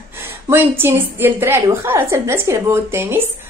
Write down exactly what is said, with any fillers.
المهم التنس ديال الدراري، واخا حتى البنات كيلعبوا التنس